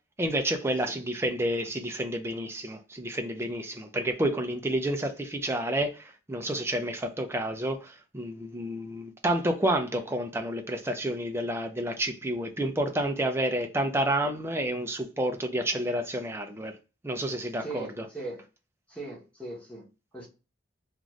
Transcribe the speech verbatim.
E invece quella si difende, si difende benissimo, si difende benissimo, perché poi con l'intelligenza artificiale, non so se ci hai mai fatto caso, mh, tanto quanto contano le prestazioni della, della C P U, è più importante avere tanta RAM e un supporto di accelerazione hardware. Non so se sei Sì, d'accordo. sì, sì, sì, sì. Questo